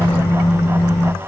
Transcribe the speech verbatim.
(no speech)